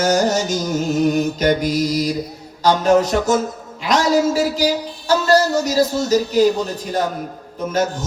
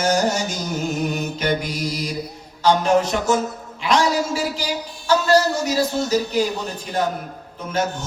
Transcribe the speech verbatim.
কবির। আমরাও সকল আলেমদেরকে, আমরা নবী রাসূলদেরকে বলেছিলাম তোমরা